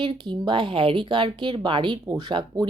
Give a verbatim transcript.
কিংবা হ্যারি কার্কের বাড়ির পোশাক পরি